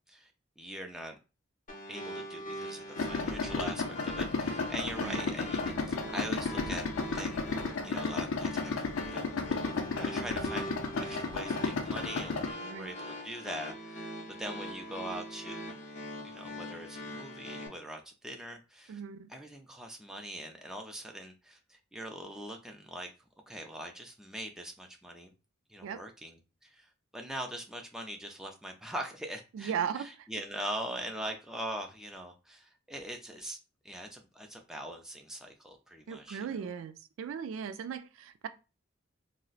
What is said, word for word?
you're not able to do because of the financial aspect of it. And you're right. And you, I always look at things, you know, a lot, a lot of times, you know, we try to find extra ways to make money, and we're able to do that. But then when you go out to, you know, whether it's a movie, whether out to dinner, Mhm. everything costs money, and, and all of a sudden you're looking like, okay, well, I just made this much money, you know, Yep. working, but now this much money just left my pocket, Yeah. you know, and like, oh, you know, it, it's it's yeah, it's a it's a balancing cycle pretty It much, you really know. is. It really is. And like that